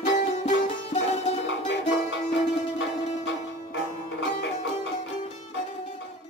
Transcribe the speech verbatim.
(no speech)